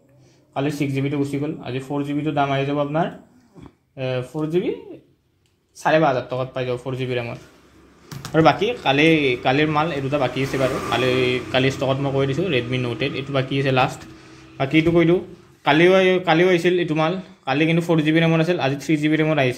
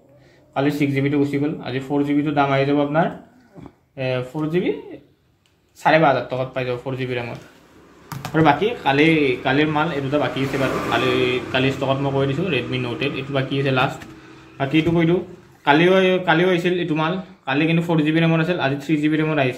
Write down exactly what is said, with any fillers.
কালি six জিবিটো গুচি গ'ল আজি ফ'ৰ জিবিটো দাম আহি যাব আপোনাৰ ফ'ৰ জিবি চাৰে বাৰ হাজাৰ টকাত পাই যাব ফ'ৰ জিবি ৰেমৰ আৰু বাকী কালি কালিৰ মাল এই দুটা বাকী আছে বাৰু কালি কালি ষ্টকত মই কৈ দিছোঁ ৰেডমি নোট এইট এইটো বাকী আছে লাষ্ট বাকী এইটো কৈ দিওঁ কালিও কালিও আহিছিল এইটো মাল কালি কিন্তু ফ'ৰ জিবি ৰেমৰ আছিল আজি থ্ৰী জিবি ৰেমৰ আহিছে